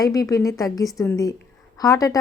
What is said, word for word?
High బీపీని తగ్గిస్తుంది. Heart attack